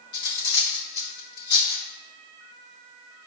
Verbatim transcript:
(no speech)